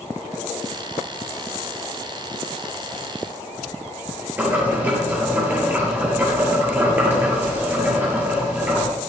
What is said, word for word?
(no speech)